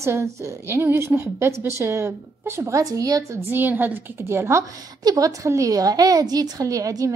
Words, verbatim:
يعني وهي شنو حبات باش باش بغات هي تزين هذا الكيك ديالها. اللي بغات تخليه عادي تخليه عادي